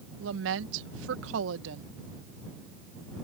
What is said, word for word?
Lament for Culloden.